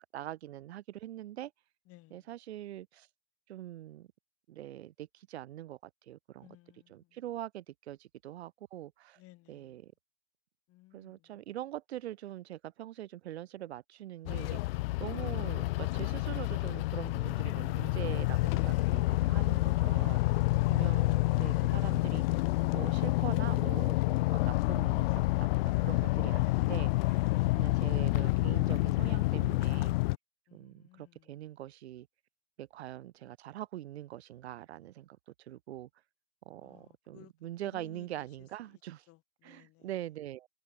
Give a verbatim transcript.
나가기는 하기로 했는데 네 네. 사실 좀 네 내키지 않는 것 같아요. 그런 것들이 좀 음. 피로하게 느껴지기도 하고 네네. 네. 그래서 참 음. 이런 것들을 좀 제가 평소에 좀 밸런스를 맞추는 게 너무 그러니까 제 스스로도 좀 그런 부분들이 좀 문제라고 생각을 좀 하는 거죠. 분명 네 그 사람들이 뭐 싫거나 뭐 나쁜 일이 있었다 뭐 그런 것들이 아닌데 그냥 제 그런 개인적인 성향 때문에 좀 그렇게 음. 되는 것이 이게 '과연 제가 잘하고 있는 것인가.'라는 생각도 들고 어 어 좀 그 '문제가 있는 고민이 게 되실 수 아닌가?' 좀 있죠. 네네. 네네.